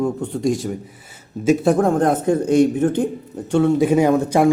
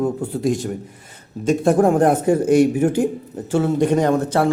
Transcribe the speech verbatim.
প্রস্তুতি হিসেবে দেখতে থাকুন আমাদের আজকের এই ভিডিওটি। চলুন দেখে নেই আমাদের চার